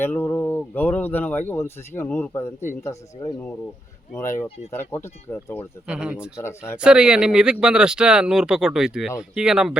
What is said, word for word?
ಎಲ್ಲರೂ ಗೌರವಧನವಾಗಿ ಒಂದು ಸಸಿಗೆ ನೂರು ರೂಪಾಯಿದಂತೆ ಇಂಥ ಸಸಿಗಳಿಗೆ ನೂರು ನೂರೈವತ್ತು ಈ ತರ ಕೊಟ್ಟು ತಗೊಳ್ತೇವೆ. ಸರ್ ಈಗ ನಿಮ್ ಇದಕ್ಕೆ ಬಂದ್ರೆ ಅಷ್ಟ ನೂರು ರೂಪಾಯಿ ಕೊಟ್ಟು ಹೋಯ್ತೀವಿ. ಈಗ ನಮ್ಮ